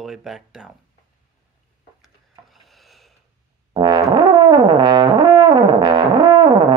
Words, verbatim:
the way back down.